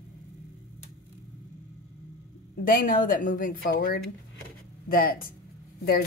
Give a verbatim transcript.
they know that moving forward, that there's